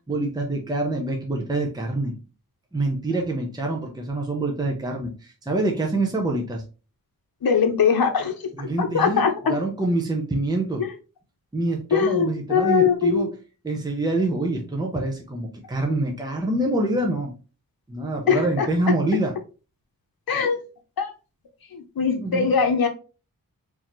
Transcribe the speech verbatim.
Bolitas de carne, ve, bolitas de carne. Mentira que me echaron porque esas no son bolitas de carne. ¿Sabe de qué hacen esas bolitas? De lenteja. De lenteja, jugaron con mis sentimientos. Mi estómago, mi sistema digestivo enseguida dijo, oye, esto no parece como que carne, carne molida, no. Nada, pura lenteja molida. Fuiste engañado.